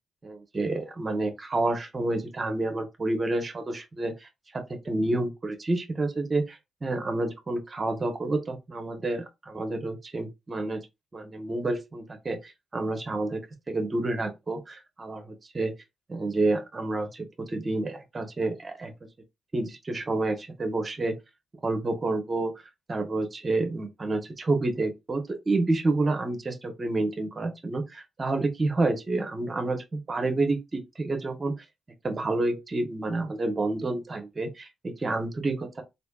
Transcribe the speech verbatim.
হ্যাঁ, যে মানে খাওয়ার সময় যেটা আমি আমার পরিবারের সদস্যদের সাথে একটা নিয়ম করেছি সেটা হচ্ছে যে হ্যাঁ, আমরা যখন খাওয়া-দাওয়া করব তখন আমাদের আমাদের হচ্ছে মানে মানে মোবাইল ফোনটাকে আমরা হচ্ছে আমাদের কাছ থেকে দূরে রাখবো। আবার হচ্ছে অ্যা যে আমরা হচ্ছে প্রতিদিন একটা হচ্ছে এ একটা হচ্ছে নির্দিষ্ট সময় একসাথে বসে গল্প করব। তারপর হচ্ছে উম মানে হচ্ছে ছবি দেখব। তো এই বিষয়গুলো আমি চেষ্টা করি মেইনটেইন করার জন্য। তাহলে কি হয় যে আমরা আমরা যখন পারিবারিক দিক থেকে যখন একটা ভালো একটি মানে আমাদের বন্ধন থাকবে, একটি আন্তরিকতা